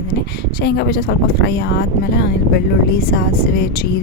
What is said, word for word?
ಶೇಂಗಾ ಬೀಜ ಸ್ವಲ್ಪ ಫ್ರೈ ಆದಮೇಲೆ ನಾನಿಲ್ಲಿ ಬೆಳ್ಳುಳ್ಳಿ ಸಾಸಿವೆ ಜೀರಿಗೆ